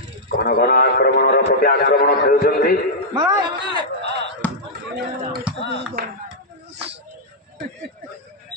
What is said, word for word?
घन घन आक्रमण प्रति आक्रमण खेलुछन्ति